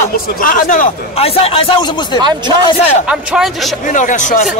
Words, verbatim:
Muslims are I, no, no. I say, I say I was a Muslim. I'm trying no, to. I'm trying to. Sh you're not going to strike.